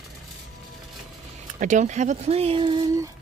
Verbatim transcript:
I don't have a plan.